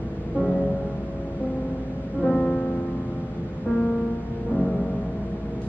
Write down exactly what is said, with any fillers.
(no speech)